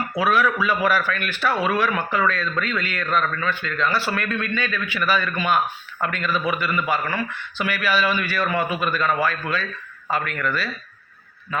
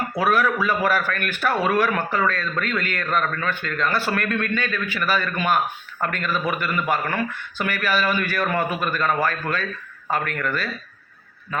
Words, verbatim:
ஒருவர் உள்ளே போகிறார் ஃபைனலிஸ்ட்டாக, ஒருவர் மக்களுடைய இதுபடி வெளியேறார் அப்படின்னு மாதிரி சொல்லியிருக்காங்க. So maybe mid night eviction ஏதாவது இருக்குமா அப்படிங்கிறத பொறுத்து இருந்து பார்க்கணும். ஸோ மேபி அதில் வந்து விஜயவர்மாவை தூக்குறதுக்கான வாய்ப்புகள் அப்படிங்கிறது